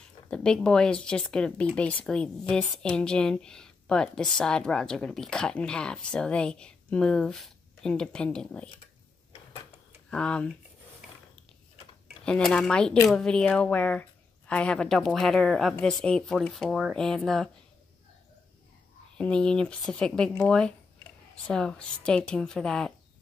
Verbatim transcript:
The big boy is just going to be basically this engine, but the side rods are going to be cut in half, so they move independently. Um, and then I might do a video where I have a double header of this eight forty-four and the and the Union Pacific big boy. So stay tuned for that.